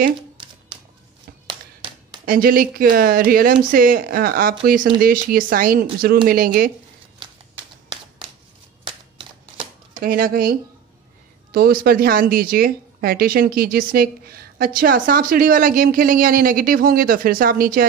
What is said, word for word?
Angelic realm से आपको ये संदेश, ये साइन ज़रूर मिलेंगे कहीं ना कहीं, तो इस पर ध्यान दीजिए, मेडिटेशन कीजिए। जिसने अच्छा सांप सीढ़ी वाला गेम खेलेंगे यानी नेगेटिव होंगे तो फिर सांप नीचे आ